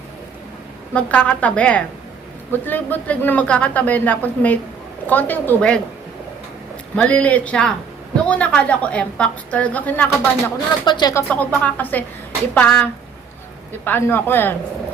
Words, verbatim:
magkakatabi. Butlig-butlig na magkakatabi, tapos may konting tubig. Maliliit siya. Noong una kala ko Mpox, talaga kinakabahan ako. Nung nagpa-check up ako, baka kasi ipa, ipa ano ako eh.